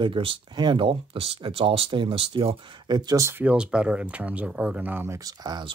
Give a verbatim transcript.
biggest handle. This, it's all stainless steel. It just feels better in terms of ergonomics as